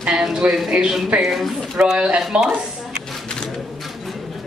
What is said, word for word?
and with Asian Paints Royal at Moss.